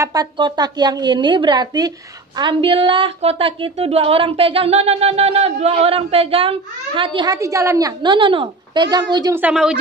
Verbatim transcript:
Dapat kotak yang ini berarti ambillah kotak itu, dua orang pegang. No no no no no, dua orang pegang. Hati-hati jalannya. No no no. Pegang ujung sama ujung.